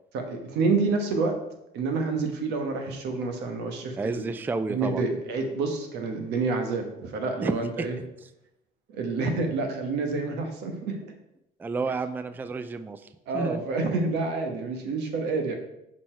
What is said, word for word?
فاتنين دي نفس الوقت ان انا هنزل فيه لو انا رايح الشغل مثلا اللي هو الشيفت عز الشوي طبعا. عيد بص كانت الدنيا عذاب، فلا لو انت ايه ال- لا خلينا زي ما انا احسن. اللي هو يا عم انا مش عايز اروح الجيم اصلا. اه ف- ده عادي، مش مش فرقان يعني.